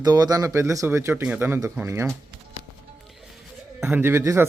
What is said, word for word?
ਦੋ ਤੁਹਾਨੂੰ ਪਹਿਲੇ ਸੂਬੇ ਝੋਟੀਆਂ ਤੁਹਾਨੂੰ ਦਿਖਾਉਣੀਆਂ। ਹਾਂਜੀ ਵੀਰ ਜੀ।